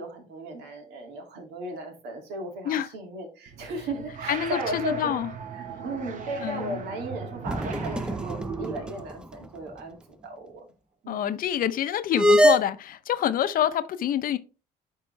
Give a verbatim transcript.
有很多越南人，有很多越南粉，所以我非常幸运，就是还能够吃得到。嗯，对，在我难以忍受法国菜的时候，一碗越南粉就有安抚到我。哦，这个其实真的挺不错的。就很多时候，它不仅仅对